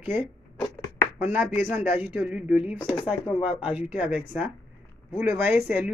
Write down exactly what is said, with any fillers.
Ok. On a besoin d'ajouter l'huile d'olive. C'est ça qu'on va ajouter avec ça. Vous le voyez, c'est l'huile